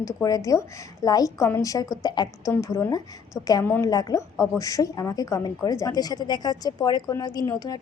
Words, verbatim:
কিন্তু করে দিও। লাইক কমেন্ট শেয়ার করতে একদম ভুলো না। তো কেমন লাগলো অবশ্যই আমাকে কমেন্ট করে জানাও। আমাদের সাথে দেখা হচ্ছে পরে কোনো একদিন নতুন